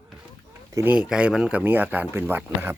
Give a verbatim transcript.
ที่นี่ไก่มันก็มีอาการเป็นหวัดนะครับ